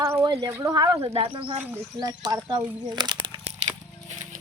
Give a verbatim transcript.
આ ઓય લેબડો હારો છે દાંતનો સારો દેખલા પાડતા ઉઈ છે